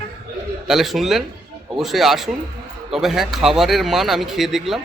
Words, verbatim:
তাহলে শুনলেন, অবশ্যই আসুন। তবে হ্যাঁ, খাবারের মান আমি খেয়ে দেখলাম